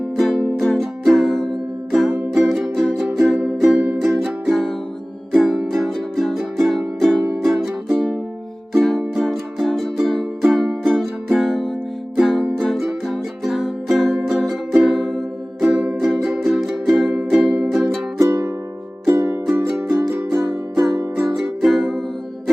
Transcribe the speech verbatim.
(no speech)